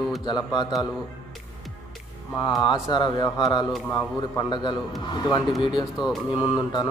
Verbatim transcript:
జలపాతాలు, మా ఆచార వ్యవహారాలు, మా ఊరి పండగలు, ఇటువంటి వీడియోస్తో మీ ముందుంటాను.